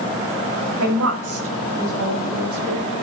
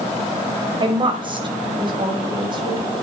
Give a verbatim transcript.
I must, was all the words were.